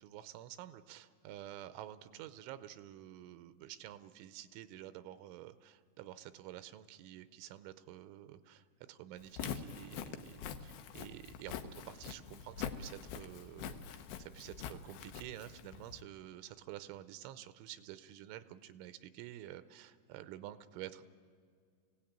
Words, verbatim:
de voir ça ensemble. Heu, avant toute chose déjà, bah, je bah, je tiens à vous féliciter déjà d'avoir, heu, d'avoir cette relation qui qui semble être, heu, être magnifique et et et en contrepartie, je comprends que ça puisse être, heu, que ça puisse être compliqué, hein, finalement ce cette relation à distance, surtout si vous êtes fusionnels comme tu me l'as expliqué, heu heu, le manque peut être